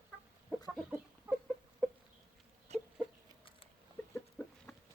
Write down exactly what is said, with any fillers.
(no speech)